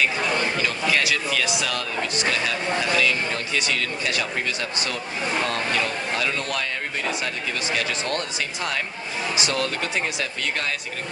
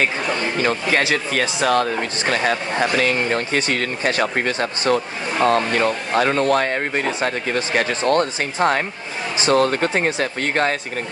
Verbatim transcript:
you know, gadget fiesta that we're just gonna have happening. You know, in case you didn't catch our previous episode, um, you know, I don't know why everybody decided to give us gadgets all at the same time. So the good thing is that for you guys, you're gonna